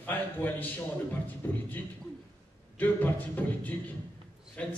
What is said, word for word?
à une coalition de partis politiques, deux partis politiques,